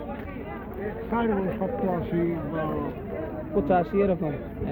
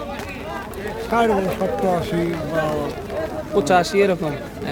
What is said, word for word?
পঁচাশি এরকম।